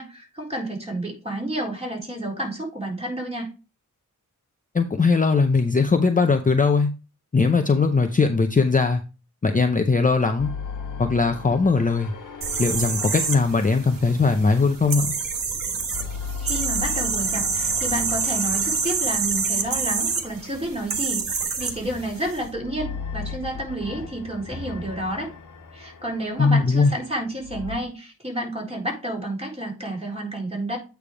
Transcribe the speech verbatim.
không cần phải chuẩn bị quá nhiều hay là che giấu cảm xúc của bản thân đâu nha. Em cũng hay lo là mình sẽ không biết bắt đầu từ đâu ấy. Nếu mà trong lúc nói chuyện với chuyên gia mà em lại thấy lo lắng hoặc là khó mở lời, liệu rằng có cách nào mà để em cảm thấy thoải mái hơn không ạ? Khi mà bắt đầu buổi gặp thì bạn có thể nói trực tiếp là mình thấy lo lắng hoặc là chưa biết nói gì, vì cái điều này rất là tự nhiên và chuyên gia tâm lý thì thường sẽ hiểu điều đó đấy. Còn nếu Ờ, mà bạn đúng chưa rồi. sẵn sàng chia sẻ ngay thì bạn có thể bắt đầu bằng cách là kể về hoàn cảnh gần đây